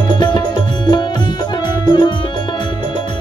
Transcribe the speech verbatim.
(no speech)